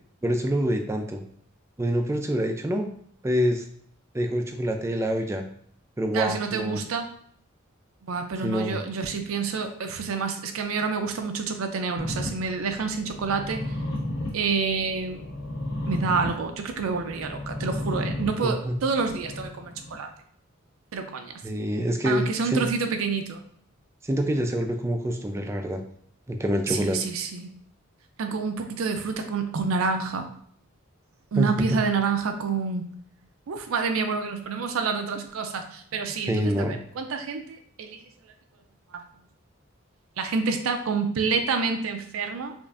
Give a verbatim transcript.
Por eso lo dudé tanto. Bueno, pero se hubiera dicho no, pues dejo el chocolate de lado y ya. Pero Claro, si no guau, te no, gusta. Buah, pero no, yo, no. yo sí pienso. eh, Pues además, es que a mí ahora me gusta mucho el chocolate negro. O sea, si me dejan sin chocolate, eh, me da algo. Yo creo que me volvería loca, te lo juro, ¿eh? No puedo. Todos los días tengo que comer chocolate. Pero coñas. Sí, es Aunque que sea un sien- trocito pequeñito. siento que ya se vuelve como costumbre, la verdad, el que el Sí, chocolate. sí, sí. Ah, con un poquito de fruta con, con naranja. Una pieza de naranja con... Uf, madre mía, bueno, que nos ponemos a hablar de otras cosas. Pero sí, Sí, entonces, a no. ver, ¿cuánta gente elige ser alérgico al tomar? La gente está completamente enferma